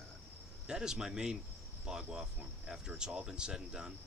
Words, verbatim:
that is my main Bagua form after it's all been said and done.